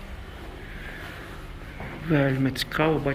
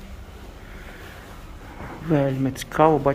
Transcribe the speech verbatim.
Velmets, kalba